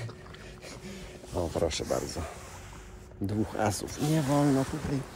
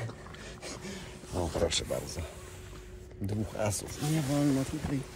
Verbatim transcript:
O, proszę bardzo. Dwóch asów. Nie wolno tutaj